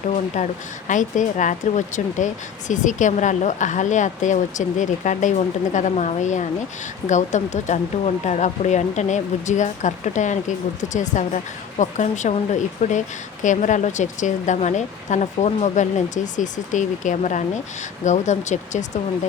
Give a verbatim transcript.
ఉంటాడు. అయితే రాత్రి వచ్చుంటే సీసీ కెమెరాల్లో అహల్య అత్తయ్య వచ్చింది రికార్డ్ అయి ఉంటుంది కదా మావయ్య అని గౌతమ్తో అంటూ ఉంటాడు. అప్పుడు వెంటనే బుజ్జిగా కరెక్ట్ టయానికి గుర్తు చేసావురా, ఒక్క నిమిషం ఉండు, ఇప్పుడే కెమెరాలో చెక్ చేద్దామని తన ఫోన్ మొబైల్ నుంచి సీసీటీవీ కెమెరాని గౌతమ్ చెక్ చేస్తూ ఉంటే